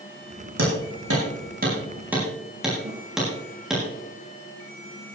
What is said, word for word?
(no speech)